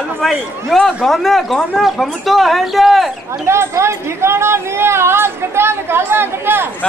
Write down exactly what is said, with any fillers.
भाई यो घमे घमे भमतो है अंडे अंडे कोई ठिकाना नहीं है आज कटा निकालना कटा